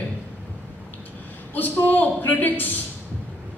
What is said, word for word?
उसको क्रिटिक्स